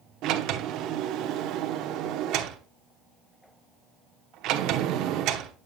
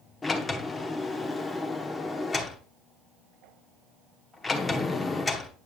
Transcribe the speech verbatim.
(no speech)